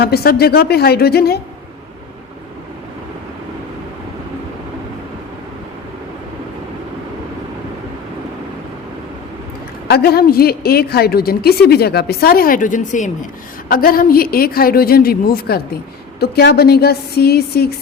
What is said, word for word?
यहाँ पे सब जगह पे हाइड्रोजन है। अगर हम ये एक हाइड्रोजन किसी भी जगह पे, सारे हाइड्रोजन सेम हैं, अगर हम ये एक हाइड्रोजन रिमूव कर दें तो क्या बनेगा? C six